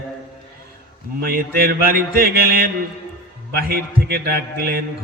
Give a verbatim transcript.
মাইয়েতের বাড়িতে গেলেন, বাহির থেকে ডাক দিলেন,